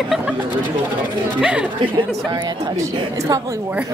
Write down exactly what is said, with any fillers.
I'm sorry I touched you. It's probably worse.